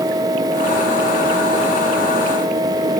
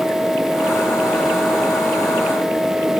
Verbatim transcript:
(no speech)